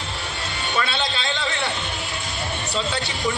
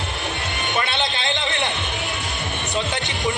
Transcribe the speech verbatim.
पण याला काय लावेल स्वतःची